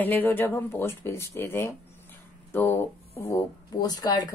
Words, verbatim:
पहले तो जब हम पोस्ट भेजते थे तो वो पोस्ट कार्ड